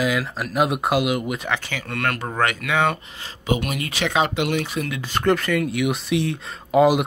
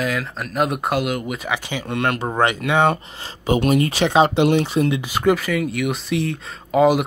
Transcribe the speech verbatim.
and another color which I can't remember right now, but when you check out the links in the description, you'll see all the